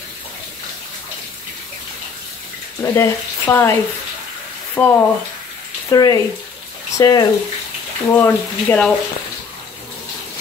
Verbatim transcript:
Ready? Five, four, three, two, one. You get out.